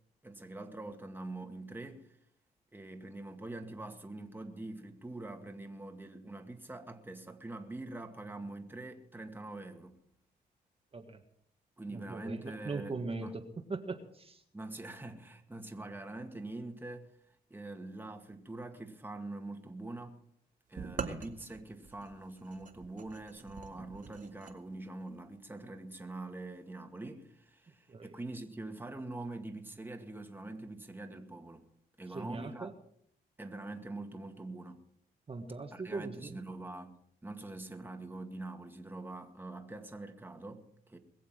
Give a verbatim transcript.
pensa che l'altra volta andammo in tre e prendemmo un po' di antipasto, quindi un po' di frittura, prendemmo del- una pizza a testa più una birra, pagammo in tre trentanove euro. Vabbè, Quindi non commento. Non veramente no, commento. non si, non si paga veramente niente. Eh, la frittura che fanno è molto buona. Eh, le pizze che fanno sono molto buone, sono a ruota di carro, quindi diciamo la pizza tradizionale di Napoli. E Ok. quindi se ti devo fare un nome di pizzeria, ti dico sicuramente Pizzeria del Popolo. Economica Segnato, e veramente molto molto buona. fantastico, Praticamente si così. trova, non so se sei pratico di Napoli, si trova eh, a Piazza Mercato, che